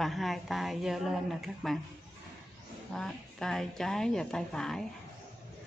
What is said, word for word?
Và hai tay giơ lên nè các bạn. Đó, tay trái và tay phải.